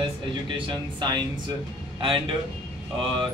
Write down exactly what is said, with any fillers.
education, science, and uh,